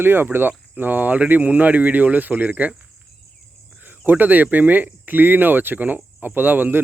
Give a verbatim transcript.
இதுலேயும் அப்படி தான். நான் ஆல்ரெடி முன்னாடி வீடியோவில் சொல்லியிருக்கேன், கொட்டத்தை எப்பயுமே க்ளீனாக வச்சுக்கணும். அப்போ தான் வந்து